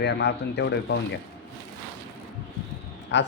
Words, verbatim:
व्यायामातून तेवढं पाहून घ्या. आज